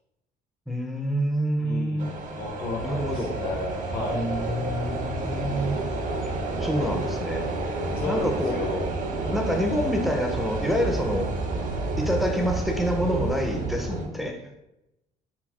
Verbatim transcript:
うーん。ああ、なるほど。うーはい。ん。そうなんですね。なんかそうなんですこよ。う、なんか日本みたいなその、いわゆるその、いただきます的なものもないですもんね。